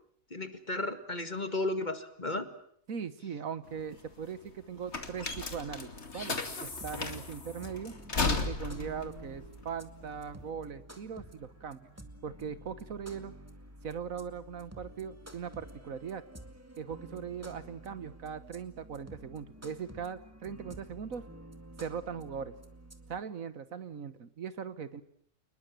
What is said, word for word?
tiene que estar analizando todo lo que pasa, ¿verdad? Sí, sí, aunque se podría decir que tengo tres tipos de análisis, ¿vale? Estar en ese intermedio, que conlleva lo que es falta, goles, tiros y los cambios. Porque hockey sobre hielo, si has logrado ver alguna vez un partido, tiene una particularidad, que hockey sobre hielo hacen cambios cada treinta a cuarenta segundos. Es decir, cada treinta a cuarenta segundos se rotan los jugadores. Salen y entran, salen y entran. Y eso es algo que tiene